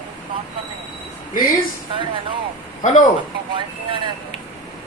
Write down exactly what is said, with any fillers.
Please? Sir, hello. Hello.